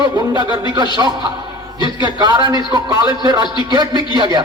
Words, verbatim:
गुंडागर्दी का शौक था, जिसके कारण इसको कॉलेज से रस्टिकेट भी किया गया।